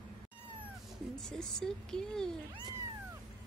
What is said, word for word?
This is so cute.